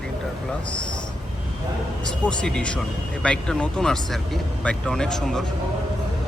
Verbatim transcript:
Inter plus sports edition, এই বাইকটা নতুন আসছে আর কি, বাইকটা অনেক সুন্দর।